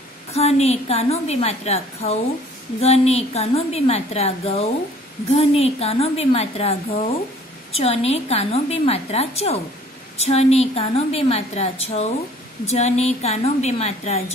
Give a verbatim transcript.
ख ने कानो बे मात्रा खौ, ग ने कानो बे मात्रा गौ, घ ने कानो बे मात्रा घौ, च ने कानो बे मात्रा चौ, छ ने कानो बे मात्रा छौ, ज ने कानो बे मात्रा